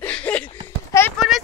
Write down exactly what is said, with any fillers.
Hey, por